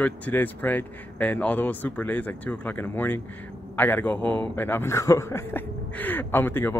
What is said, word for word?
Today's prank, and although it's super late, it's like two o'clock in the morning, I gotta go home and I'm gonna go I'm gonna think of